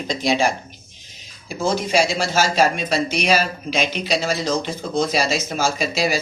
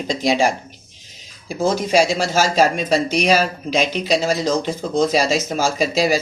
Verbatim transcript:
पत्तियाँ डाल दूँगी। ये बहुत ही फ़ायदेमंद हर घर में बनती है। डाइटिंग करने वाले लोग तो इसको बहुत ज़्यादा इस्तेमाल करते हैं।